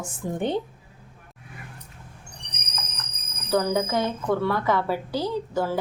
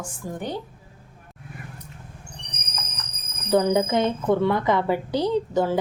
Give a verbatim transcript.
వస్తుంది. దొండకాయ కుర్మా కాబట్టి దొండ